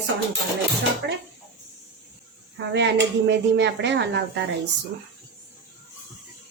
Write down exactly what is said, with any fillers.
સણું કરી લઈશું આપણે. હવે આને ધીમે ધીમે આપણે હલાવતા રહીશું.